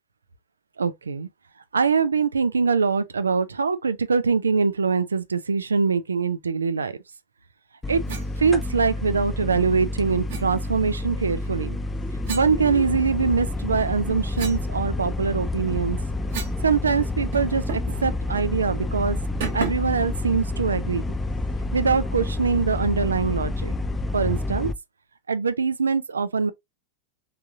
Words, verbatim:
Okay. I have been thinking a lot about how critical thinking influences decision making in daily lives. It feels like without evaluating in transformation carefully, one can easily be missed by assumptions or popular opinions. Sometimes people just accept idea because everyone else seems to agree without questioning the underlying logic. For instance, advertisements often